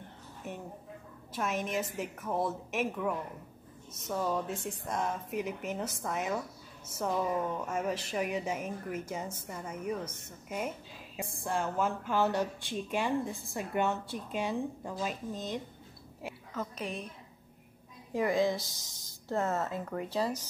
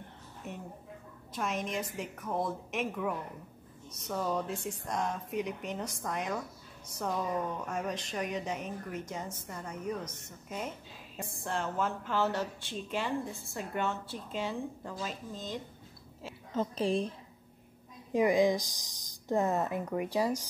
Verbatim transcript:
In Chinese, they called egg roll. So this is a Filipino style. So I will show you the ingredients that I use. Okay, it's uh, one pound of chicken. This is a ground chicken, the white meat. Okay, here is the ingredients.